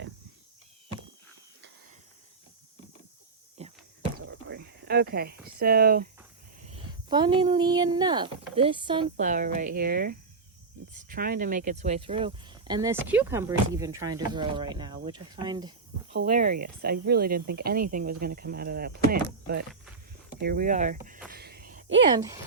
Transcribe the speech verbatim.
Yeah, it's all recording. Okay, so funnily enough, this sunflower right here, it's trying to make its way through. And this cucumber is even trying to grow right now, which I find hilarious. I really didn't think anything was going to come out of that plant, but here we are. And